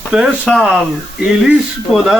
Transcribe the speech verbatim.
special ইলিশ পোদা